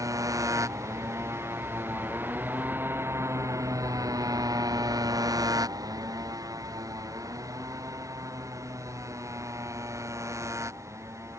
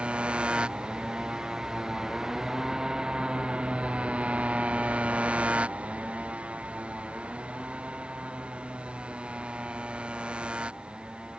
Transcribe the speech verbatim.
(no speech)